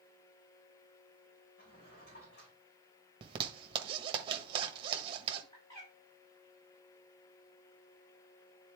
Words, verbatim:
(no speech)